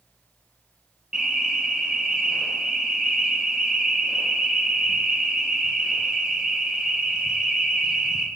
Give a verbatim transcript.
(no speech)